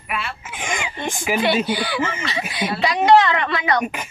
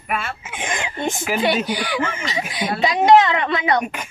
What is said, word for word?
Kanding. Kanding orang manok.